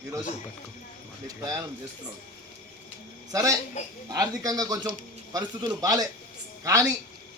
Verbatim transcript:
ఈరోజు నీకు ప్రయాణం చేస్తున్నాడు. సరే ఆర్థికంగా కొంచెం పరిస్థితులు బాలే, కానీ